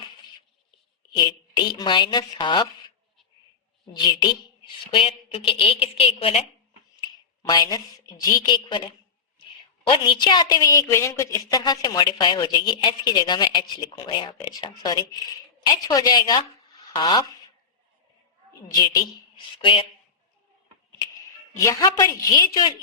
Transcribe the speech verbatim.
Eighty minus half G T square, क्योंकि ए किसके equal है, माइनस जी के इक्वल है। और नीचे आते हुए इक्वेशन कुछ इस तरह से मॉडिफाई हो जाएगी, एच की जगह मैं एच लिखूंगा यहाँ पे, अच्छा सॉरी, एच हो जाएगा हाफ जी टी स्क्वायर। यहाँ पर ये जो